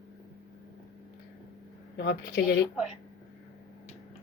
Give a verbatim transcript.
Il n'y aura plus qu'à y aller.